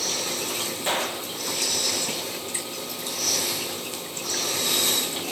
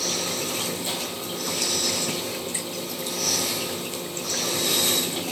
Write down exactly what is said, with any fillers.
(no speech)